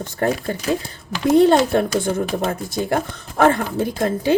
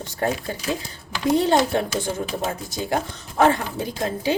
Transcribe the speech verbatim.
Subscribe करके bell icon को ज़रूर दबा दीजिएगा। और हाँ, मेरी कंटेंट